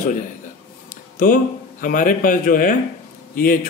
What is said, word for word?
हो जाएगा। तो हमारे पास जो है ये